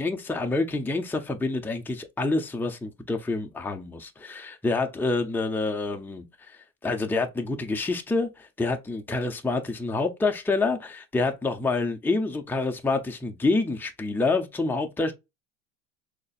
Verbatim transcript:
Gangster, American Gangster verbindet eigentlich alles, was ein guter Film haben muss. Der hat äh, eine, eine, ähm, also der hat eine gute Geschichte, der hat einen charismatischen Hauptdarsteller, der hat nochmal einen ebenso charismatischen Gegenspieler zum Hauptdarsteller.